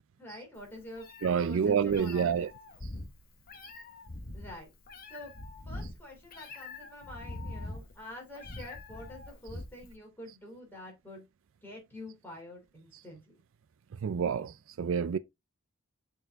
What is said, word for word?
right? What is your No, you always, perception on yeah. this? Right. So, first question that comes in my mind, you know, as a chef, what is the first thing you could do that would get you fired instantly? Wow. So we have been